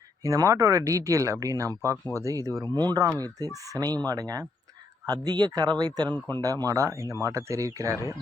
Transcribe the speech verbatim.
இந்த மாட்டோட டீட்டெயில் அப்படின்னு நம்ம பார்க்கும்போது இது ஒரு மூன்றாம் ஈத்து சினை மாடுங்க. அதிக கறவை திறன் கொண்ட மாடாக இந்த மாட்டை தெரிவிக்கிறாரு.